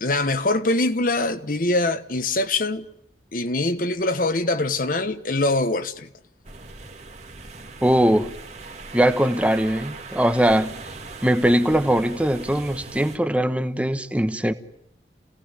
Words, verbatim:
La mejor película, diría Inception, y mi película favorita personal, El Lobo de Wall Street. Uh, yo al contrario, ¿eh? O sea, mi película favorita de todos los tiempos realmente es Inception.